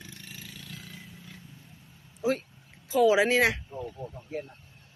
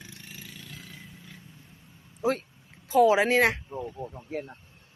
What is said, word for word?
อุ้ยโผล่แล้วนี่นะโผล่โผล่สองเทียนนะ